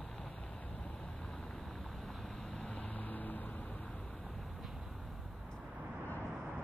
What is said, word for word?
(no speech)